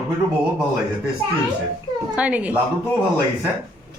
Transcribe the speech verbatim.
বহুত ভাল লাগিছে, টেষ্টি হৈছে। হয় নেকি? লাডুটোও ভাল লাগিছে।